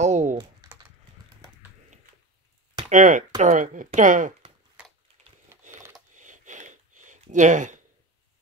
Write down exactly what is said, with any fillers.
Oh. Uh, uh, uh. Yeah.